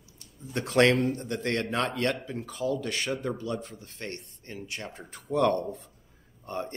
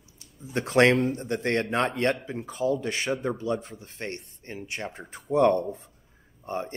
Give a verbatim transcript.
the claim that they had not yet been called to shed their blood for the faith in chapter twelve, uh,